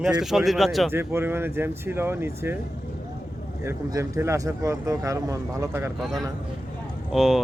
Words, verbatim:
যে পরিমাণে জ্যাম ছিল নিচে, এরকম জ্যাম ঠেলে আসার পর তো কারো মন ভালো থাকার কথা না। ও